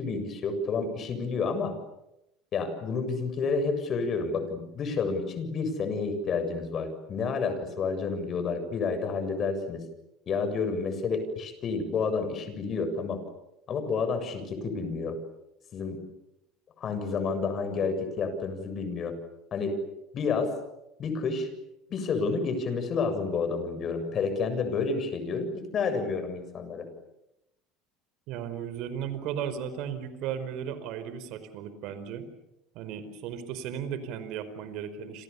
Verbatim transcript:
bilgisi yok. Tamam, işi biliyor ama ya bunu bizimkilere hep söylüyorum. Bakın, dış alım için bir seneye ihtiyacınız var. Ne alakası var canım diyorlar. Bir ayda halledersiniz. Ya diyorum, mesele iş değil. Bu adam işi biliyor, tamam. Ama bu adam şirketi bilmiyor. Sizin hangi zamanda hangi hareketi yaptığınızı bilmiyor. Hani bir yaz, bir kış, bir sezonu geçirmesi lazım bu adamın diyorum. Perakende böyle bir şey diyorum. İkna edemiyorum insanlara. Yani üzerine bu kadar zaten yük vermeleri ayrı bir saçmalık bence. Hani sonuçta senin de kendi yapman gereken işler